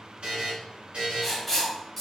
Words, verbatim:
(no speech)